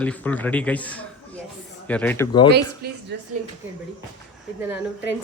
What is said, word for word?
ಅಲ್ಲಿ full ready guys. Yes. You are ready to go out? Guys, please dress link ಕೇಳಬೇಡಿ. ಇದನ್ನ ನಾನು trend